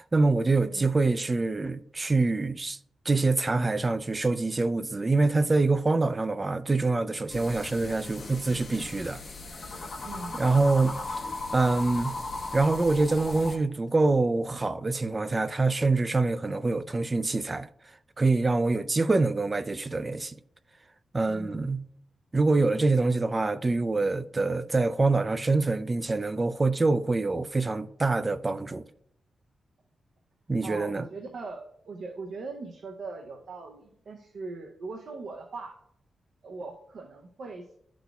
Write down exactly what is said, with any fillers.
那么我就有机会是去这些残骸上去收集一些物资，因为它在一个荒岛上的话，最重要的，首先我想生存下去，物资是必须的。然后，嗯，然后如果这些交通工具足够好的情况下，它甚至上面可能会有通讯器材，可以让我有机会能跟外界取得联系。嗯，如果有了这些东西的话，对于我的在荒岛上生存并且能够获救会有非常大的帮助。你觉得哦，我呢？觉得，我觉我觉得你说的有道理，但是如果是我的话，我可能会